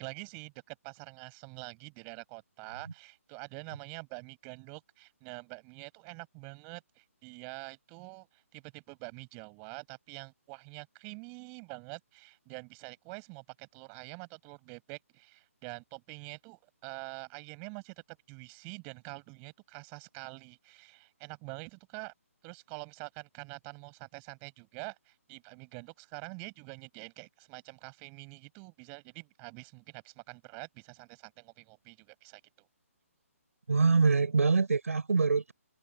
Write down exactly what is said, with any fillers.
Lagi sih, deket Pasar Ngasem lagi di daerah kota, itu ada namanya bakmi gandok. Nah, bakminya itu enak banget. Dia itu tipe-tipe bakmi Jawa, tapi yang kuahnya creamy banget. Dan bisa request mau pakai telur ayam atau telur bebek. Dan toppingnya itu eh, ayamnya masih tetap juicy dan kaldunya itu kerasa sekali. Enak banget itu tuh Kak. Terus kalau misalkan Kanatan mau santai-santai juga, di Bakmi Gandok sekarang dia juga nyediain kayak semacam cafe mini gitu. Bisa jadi habis mungkin habis makan berat bisa santai-santai ngopi-ngopi juga bisa gitu. Wah, menarik banget ya, Kak. Aku baru